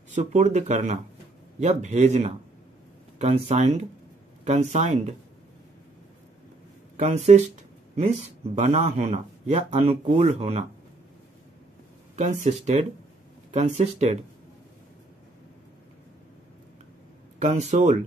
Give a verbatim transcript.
सुपुर्द करना या भेजना, कंसाइंड, कंसाइंड। कंसिस्ट मीन्स बना होना या अनुकूल होना, कंसिस्टेड, कंसिस्टेड। कंसोल